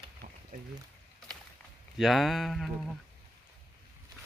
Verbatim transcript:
Ya.